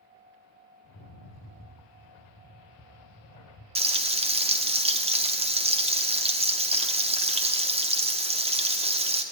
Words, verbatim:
(no speech)